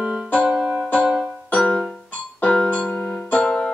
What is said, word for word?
(no speech)